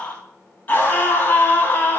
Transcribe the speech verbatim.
Ah!